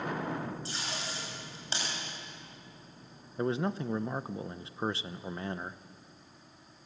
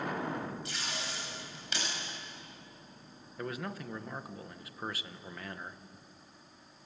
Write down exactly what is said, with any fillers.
There was nothing remarkable in his person or manner.